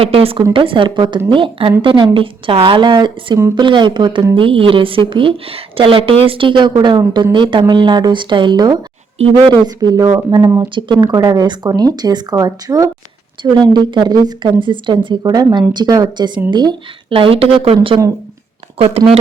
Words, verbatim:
పెట్టేసుకుంటే సరిపోతుంది. అంతేనండి, చాలా సింపుల్గా అయిపోతుంది ఈ రెసిపీ. చాలా టేస్టీగా కూడా ఉంటుంది తమిళనాడు స్టైల్లో. ఇదే రెసిపీలో మనము చికెన్ కూడా వేసుకొని చేసుకోవచ్చు. చూడండి, కర్రీ కన్సిస్టెన్సీ కూడా మంచిగా వచ్చేసింది. లైట్గా కొంచెం కొత్తిమీర